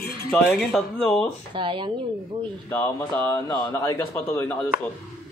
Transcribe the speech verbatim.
Sayang yung tatlo. Sayang yun, boy. Dama sana. Nakaligtas pa tuloy, nakalusot.